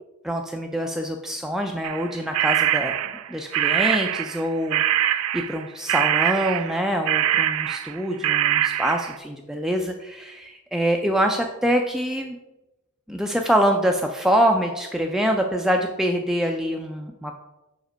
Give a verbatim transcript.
Pronto, você me deu essas opções, né, ou de ir na casa da das clientes ou ir para um salão, né, ou para um estúdio, um espaço, enfim, de beleza. Eh, eu acho até que você falando dessa forma e descrevendo, apesar de perder ali um uma